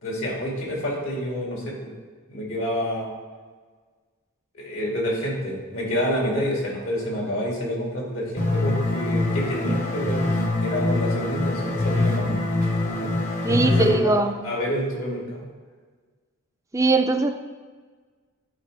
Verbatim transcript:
Tú decías, uy, ¿qué me falta? Y yo, no sé, pues, me quedaba eh, detergente. Me quedaba la mitad y decía, no, pero se me acababa y salía a comprar detergente porque ¿qué tenía? Pero era con la segunda intención, salía Sí, te digo. a, a ver el supermercado. Sí, entonces